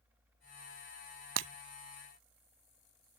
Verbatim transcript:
(no speech)